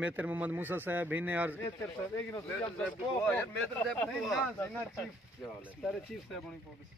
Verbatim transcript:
मेहतर मोहम्मद मूसा साहब भी ने अर्ज मेहतर साहब एक नो मेहतर साहब मेहतर साहब चीफ सारे चीफ साहब बनी